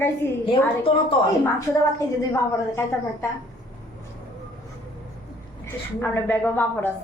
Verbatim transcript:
খাইছি হে উত্তর তো এই মাংস দাও খাইছি দুই বাপড়া খাইতাম একটা আমরা ব্যাগ বাপড়া